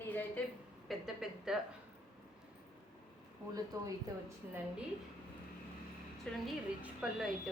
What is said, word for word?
ఇదైతే పెద్ద పెద్ద పూలతో అయితే వచ్చిందండి. చూడండి రిచ్ పళ్ళు అయితే